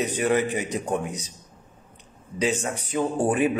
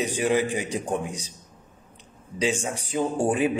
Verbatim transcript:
des erreurs qui ont été commises, des actions horribles